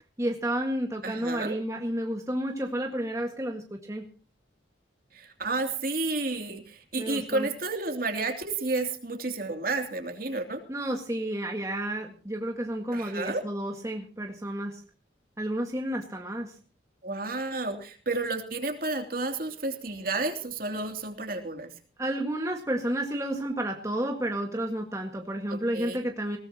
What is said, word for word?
y estaban tocando Ajá. marimba, y me gustó mucho, fue la primera vez que los escuché. Ah, sí. Me Y y con gustó. esto de los mariachis sí es muchísimo más, me imagino, ¿no? No, sí, allá yo creo que son como diez o Ajá. doce personas, algunos tienen hasta más. Guau, ¿pero los tienen para todas sus festividades o solo son para algunas? Algunas personas sí lo usan para todo, pero otros no tanto. Por ejemplo, hay gente que Okey. también